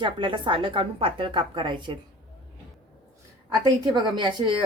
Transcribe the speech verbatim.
आपल्याला सालं काढून पातळ काप करायचे. आता इथे बघा मी असे